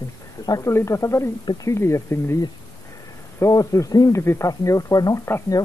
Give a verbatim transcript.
Actually, it was a very peculiar thing. These, those who seemed to be passing out were not passing out.